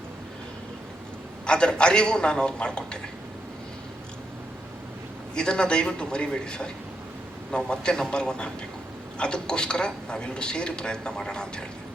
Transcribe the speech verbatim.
ಅದರ ಅರಿವು ನಾನು ಅವ್ರಿಗೆ ಮಾಡಿಕೊಟ್ಟೇನೆ. ಇದನ್ನು ದಯವಿಟ್ಟು ಮರಿಬೇಡಿ ಸರ್. ನಾವು ಮತ್ತೆ ನಂಬರ್ ಒನ್ ಆಗಬೇಕು. ಅದಕ್ಕೋಸ್ಕರ ನಾವೆಲ್ಲರೂ ಸೇರಿ ಪ್ರಯತ್ನ ಮಾಡೋಣ ಅಂತ ಹೇಳಿದೆ.